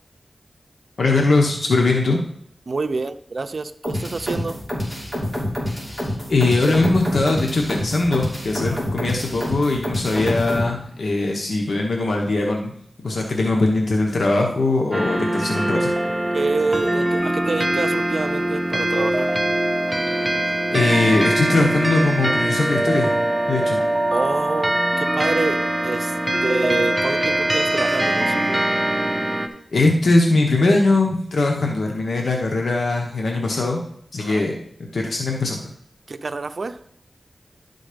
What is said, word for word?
Hola Carlos, súper bien, ¿y tú? Muy bien, gracias. ¿Qué estás haciendo? Eh, ahora mismo estaba de hecho pensando que hacer comida hace poco y no sabía eh, si ponerme como al día con cosas que tengo pendientes del trabajo o qué tal hacer otra cosa. ¿Qué- qué- a qué te dedicas últimamente para trabajar? Eh, estoy trabajando como profesor de historia, de hecho. Oh, qué padre. Este, ¿cuánto tiempo tienes trabajando en eso? Este es mi primer año trabajando, terminé la carrera el año pasado, así Ajá. que estoy recién empezando. ¿Qué carrera fue?